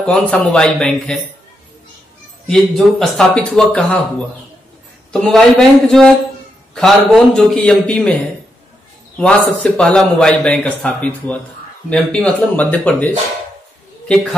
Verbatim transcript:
कौन सा mobile bank है, ये जो स्थापित हुआ कहाँ हुआ। तो मोबाइल बैंक जो है खारगोन जो कि एमपी में है, वहां सबसे पहला मोबाइल बैंक स्थापित हुआ था। एमपी मतलब मध्य प्रदेश के